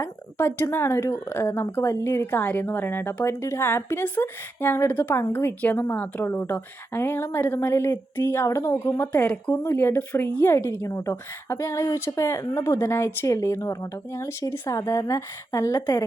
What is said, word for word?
പറ്റുന്നതാണ് ഒരു നമുക്ക് വലിയൊരു കാര്യം എന്ന് പറയുന്നത് കേട്ടോ. അപ്പോൾ എൻ്റെ ഒരു ഹാപ്പിനെസ് ഞങ്ങളുടെ അടുത്ത് പങ്കുവെക്കുക എന്ന് മാത്രമേ ഉള്ളൂ കേട്ടോ. അങ്ങനെ ഞങ്ങൾ മരുതമലയിൽ എത്തി. അവിടെ നോക്കുമ്പോൾ തിരക്കൊന്നും ഇല്ലാണ്ട് ഫ്രീ ആയിട്ടിരിക്കുന്നു കേട്ടോ. അപ്പോൾ ഞങ്ങൾ ചോദിച്ചപ്പോൾ ഇന്ന് ബുധനാഴ്ചയല്ലേ എന്ന് പറഞ്ഞു കേട്ടോ. അപ്പോൾ ഞങ്ങൾ ശരി സാധാരണ നല്ല തിരക്ക്